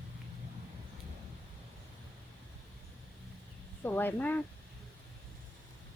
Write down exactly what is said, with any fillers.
สวยมาก